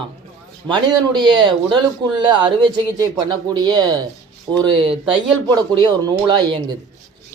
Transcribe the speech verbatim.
மனிதனுடைய உடலுக்குள்ள அறுவை சிகிச்சை பண்ணக்கூடிய ஒரு தையல் போடக்கூடிய ஒரு நூலாக இயங்குது.